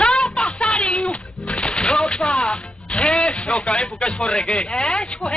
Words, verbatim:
Ah, um passarinho! Opa! É, meu cara, porque eu escorreguei. É, escorreguei.